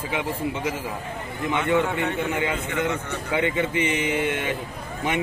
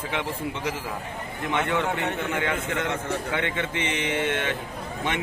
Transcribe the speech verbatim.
सकाळपासून बघतच राहा. जे माझ्यावर प्रेम करणारे आज कार्यकर्ते